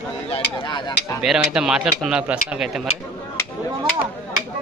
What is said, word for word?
బేరం అయితే మాట్లాడుతున్నారు ప్రస్తుతానికి అయితే మరి